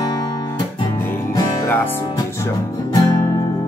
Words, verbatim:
nem braço que chamou.